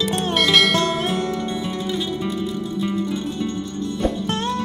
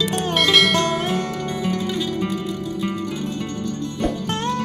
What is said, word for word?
(no speech)